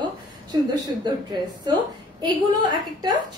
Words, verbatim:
সুন্দর সুন্দর dress. So এগুলো এক একটা